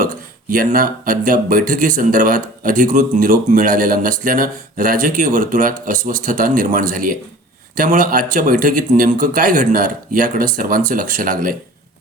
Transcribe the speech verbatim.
यांना अद्याप बैठकीसंदर्भात अधिकृत निरोप मिळालेला नसल्यानं राजकीय वर्तुळात अस्वस्थता निर्माण झाली आहे. त्यामुळे आजच्या बैठकीत नेमकं काय घडणार याकडे सर्वांचं लक्ष लागलंय.